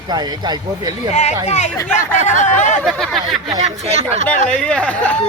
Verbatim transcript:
ไก่ไก่กลัวเสียเหลี่ยมไก่ไก่เงียบไปเลยไก่เงียบเชียร์ได้เลยอ่ะ